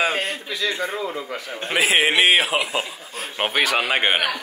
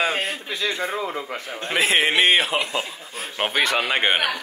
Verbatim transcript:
Se pysyykö ruudukossa vai? Niin, niin joo. Mä oon viisaan näköinen.